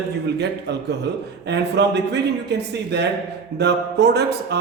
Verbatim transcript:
you will get alcohol. And from the equation you can see that the products are